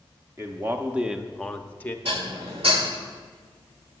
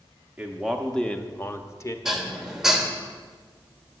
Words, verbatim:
and waddled in on tiptoe.